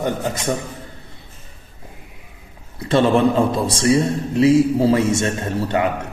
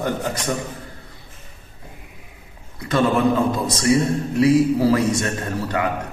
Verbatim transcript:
الأكثر طلبا أو توصية لمميزاتها المتعددة.